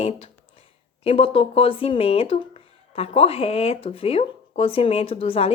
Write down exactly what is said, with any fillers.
Quem botou cozimento, tá correto, viu? Cozimento dos alimentos.